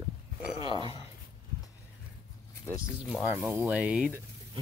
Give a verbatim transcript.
This is Marmalade.